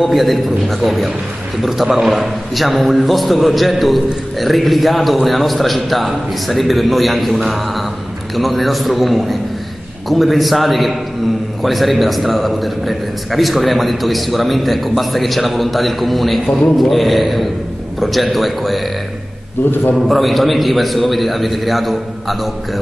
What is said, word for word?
Copia del una copia, che brutta parola, diciamo il vostro progetto replicato nella nostra città, che sarebbe per noi anche una, nel nostro comune, come pensate che, mh, quale sarebbe la strada da poter prendere? Capisco che lei mi ha detto che sicuramente ecco, basta che c'è la volontà del comune, eh, il progetto ecco, è... però eventualmente io penso che voi avrete creato ad hoc